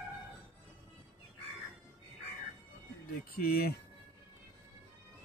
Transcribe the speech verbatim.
देखिए